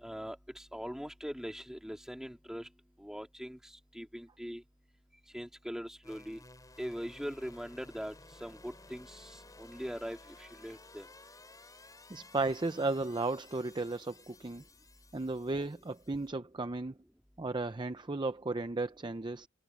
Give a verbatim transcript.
Uh, it's almost a les- lesson in trust, watching steeping tea change color slowly, a visual reminder that some good things only arrive if you let them. Spices are the loud storytellers of cooking, and the way a pinch of cumin or a handful of coriander changes